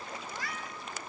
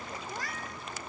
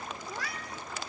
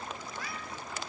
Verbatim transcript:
(no speech)